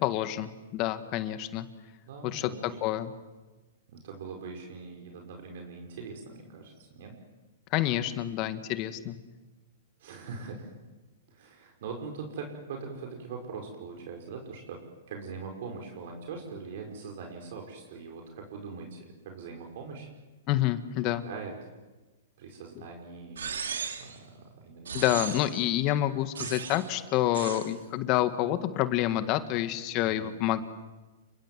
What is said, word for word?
Положим, да, конечно. Вот Да, что-то такое. возможно. Это было бы еще и одновременно интересно, мне кажется, нет? Конечно, да, интересно. Ну вот, ну тут такой такой все-таки вопрос получается, да, то, что как взаимопомощь в волонтерстве влияет на создание сообщества. И вот как вы думаете, как взаимопомощь Мгм, да. помогает при создании а, именно Да, ну и сообщества? я могу сказать так, что и когда у кого-то проблема, да, то есть, э, и вы помогаете